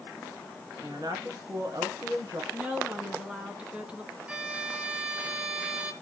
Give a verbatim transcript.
And after school, Elsie and John. No one is allowed to go to the